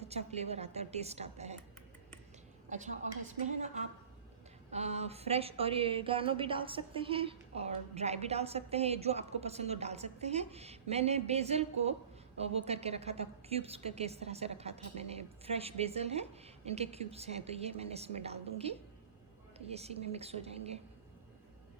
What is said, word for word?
अच्छा फ्लेवर आता है, टेस्ट आता है। अच्छा, और इसमें है ना आप फ्रेश ऑरिगेनो भी डाल सकते हैं और ड्राई भी डाल सकते हैं, जो आपको पसंद हो डाल सकते हैं। मैंने बेसल को वो करके रखा था, क्यूब्स करके इस तरह से रखा था मैंने। फ्रेश बेसल है, इनके क्यूब्स हैं, तो ये मैंने इसमें डाल दूँगी, तो ये इसी में मिक्स हो जाएंगे।